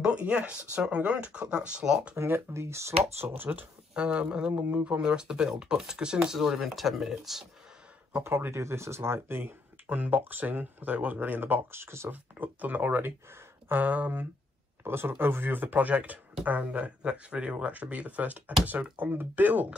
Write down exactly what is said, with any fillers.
But yes, so I'm going to cut that slot and get the slot sorted, um, and then we'll move on with the rest of the build. But because since it's already been ten minutes, I'll probably do this as like the unboxing, although it wasn't really in the box because I've done that already. Um, but the sort of overview of the project, and uh, the next video will actually be the first episode on the build.